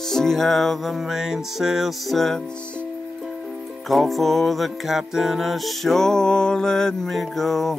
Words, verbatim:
See how the mainsail sets, call for the captain ashore, let me go.